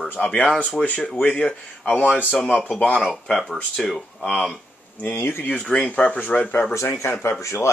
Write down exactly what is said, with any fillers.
I'll be honest with you, with you I wanted some uh, poblano peppers too. Um, and you could use green peppers, red peppers, any kind of peppers you like.